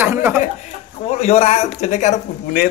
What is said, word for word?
kan kok. Yo ora jenenge karo bubune